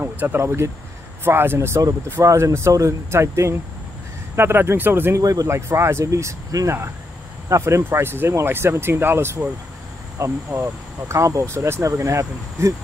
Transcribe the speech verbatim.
which I thought I would get fries and a soda, but the fries and the soda type thing, not that I drink sodas anyway, but like fries at least, nah, not for them prices. They want like seventeen dollars for um, uh, a combo, so that's never gonna happen.